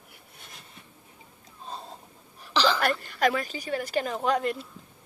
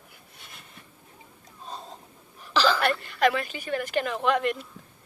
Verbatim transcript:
Ej, ej, må jeg lige se, hvad der sker, når jeg rører ved den.